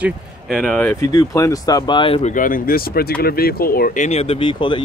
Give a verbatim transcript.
And uh, if you do plan to stop by regarding this particular vehicle or any other vehicle that you